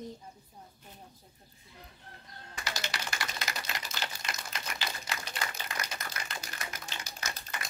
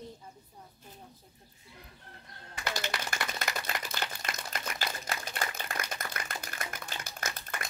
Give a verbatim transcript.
aby sa splnilo všetko, čo si budete želať.